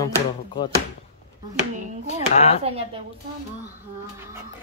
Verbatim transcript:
Son puros jocotes. Ninguna. ¿Qué señas te gustan? Ajá.